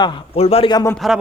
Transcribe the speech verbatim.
올바르게 한번 팔아볼게요.